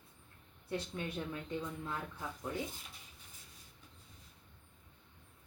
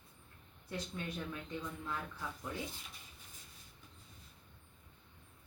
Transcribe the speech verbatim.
Chest ಮೆಜರ್ಮೆಂಟಿಗೆ ಒಂದು mark ಹಾಕ್ಕೊಳ್ಳಿ.